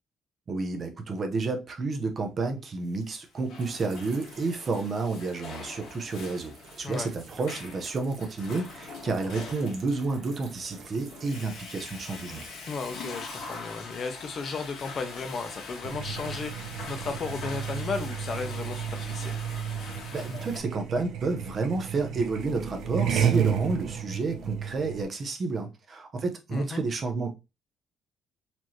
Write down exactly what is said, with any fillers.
Oui, bah écoute, on voit déjà plus de campagnes qui mixent contenu sérieux et format engageant, hein, surtout sur les réseaux. Tu vois, Ouais, cette approche, elle va sûrement continuer car elle répond aux besoins d'authenticité et d'implication sans jugement. ouais, OK, ouais, je comprends mieux, ouais. Mais est-ce que ce genre de campagne, vraiment, là, ça peut vraiment changer notre rapport au bien-être animal ou ça reste vraiment superficiel? Bah, dis-toi que ces campagnes peuvent vraiment faire évoluer notre rapport si elles rendent le sujet concret et accessible, hein. En fait, montrer Mmh. des changements